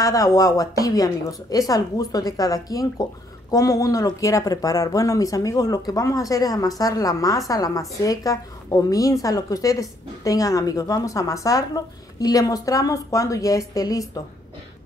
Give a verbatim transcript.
o agua tibia, amigos. Es al gusto de cada quien como uno lo quiera preparar. Bueno, mis amigos, lo que vamos a hacer es amasar la masa, la maseca o minza, lo que ustedes tengan, amigos. Vamos a amasarlo y le mostramos cuando ya esté listo.